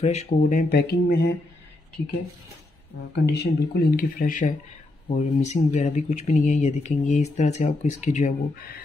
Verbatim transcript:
Fresh code है, packing में है, ठीक है। कंडीशन बिल्कुल इनकी फ्रेश है और मिसिंग वगैरह भी कुछ भी नहीं है। ये देखेंगे इस तरह से आपको इसके जो है वो